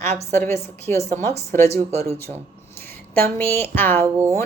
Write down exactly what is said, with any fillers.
આપ સર્વે સખીઓ સમક્ષ રજૂ કરું છું. તમે આવો